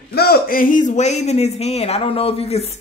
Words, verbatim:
Look, and he's waving his hand. I don't know if you can see.